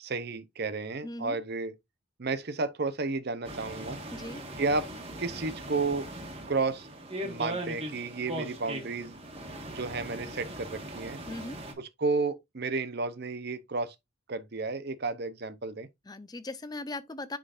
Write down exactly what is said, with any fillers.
सही कह रहे हैं हुँ, हुँ। और मैं इसके साथ थोड़ा-सा ये जानना चाहूँगा जी। कि आप किस चीज़ को क्रॉस Here मानते हैं कि it is ये मेरी cross cake. बाउंड्रीज़ जो हैं मैंने सेट कर रखी हैं, हुँ, हुँ। उसको मेरे इन-लॉज़ ने ये क्रॉस कर दिया है? एक आधा एग्ज़ाम्पल दें। हाँ जी, जैसे मैं अभी आपको बता